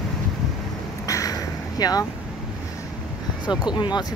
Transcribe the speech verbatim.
Ja. So, gucken wir mal, was